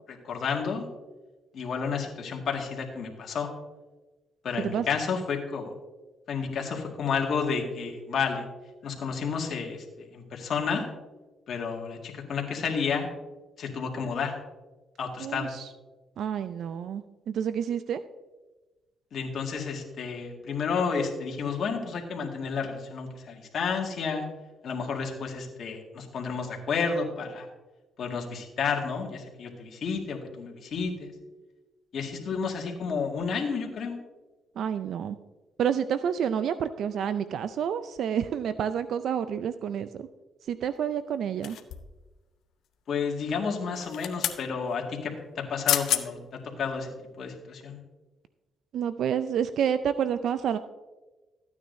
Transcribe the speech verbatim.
recordando igual una situación parecida que me pasó. Pero en mi caso fue como, en mi caso fue como algo de que, vale, nos conocimos este, en persona, pero la chica con la que salía se tuvo que mudar a otro estado. Ay, no. ¿Entonces qué hiciste? Entonces, este, primero este, dijimos, bueno, pues hay que mantener la relación aunque sea a distancia. A lo mejor después este, nos pondremos de acuerdo para podernos visitar, ¿no? Ya sea que yo te visite o que tú me visites. Y así estuvimos así como un año, yo creo. Ay, no. Pero sí te funcionó bien porque, o sea, en mi caso se me pasan cosas horribles con eso. ¿Sí te fue bien con ella? Pues digamos más o menos, pero ¿a ti qué te ha pasado cuando te ha tocado ese tipo de situación? No, pues es que te acuerdas cuando estaba